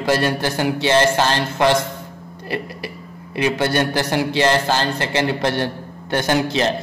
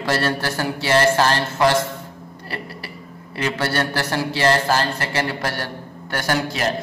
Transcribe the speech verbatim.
Representation किया है, sign first representation किया है, साइन सेकेंड रिप्रेजेंटेशन किया है।